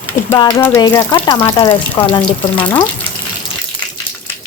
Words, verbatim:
ఇది బాగా వేగాక టమాటా వేసుకోవాలండి ఇప్పుడు మనం.